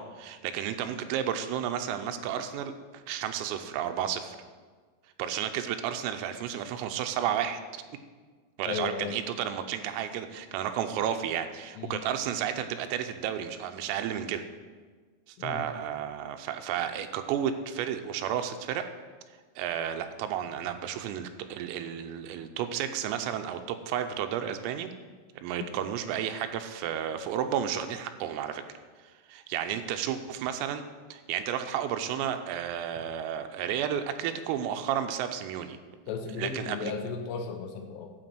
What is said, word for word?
لكن انت ممكن تلاقي برشلونه مثلا ماسكه ارسنال خمسة صفر او أربعة صفر. برشلونه كسبت ارسنال في الموسم ألفين وخمستاشر سبعة واحد ولا مش عارف كان ايه توتال الماتشين كان حاجه كده، كان رقم خرافي يعني. وكانت ارسنال ساعتها بتبقى ثالث الدوري مش مش اقل من كده. ف ف فكقوه فرق وشراسه فرق آه لا طبعا انا بشوف ان التوب ستة مثلا او التوب خمسة بتوع الدوري الاسباني ما يتقارنوش باي حاجه في في اوروبا ومش واخدين حقهم على فكره. يعني انت شوف مثلا يعني انت واخد حقه برشلونه آه ريال اتلتيكو مؤخرا بسبب سيميوني، لكن قبل ألفين واتناشر مثلا